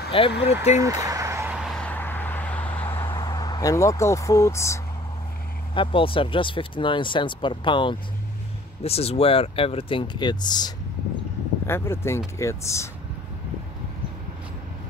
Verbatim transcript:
everything and local foods. Apples are just fifty-nine cents per pound. This is where everything it's everything it's